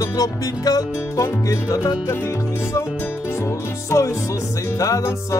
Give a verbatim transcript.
tropical, com que tanta diversão. Soluções, só sei dançar.